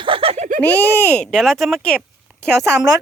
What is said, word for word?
นี่เดี๋ยวเราจะมาเก็บเขียวสามรส